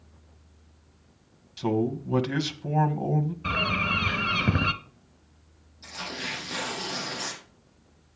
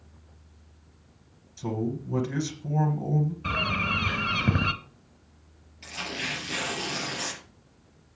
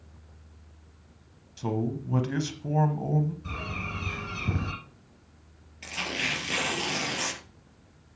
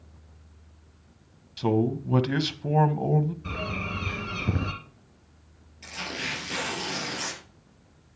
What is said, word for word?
So, what is warm Orm?